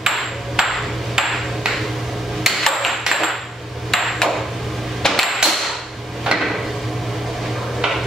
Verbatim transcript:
(no speech)